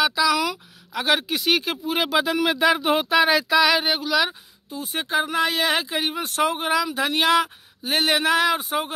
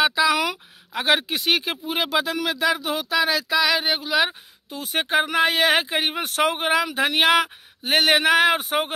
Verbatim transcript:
बताता हूँ, अगर किसी के पूरे बदन में दर्द होता रहता है रेगुलर, तो उसे करना यह है, करीबन सौ ग्राम धनिया ले लेना है और सौ